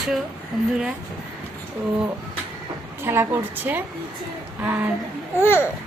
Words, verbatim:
তো বন্ধুরা ও খেলা করছে আর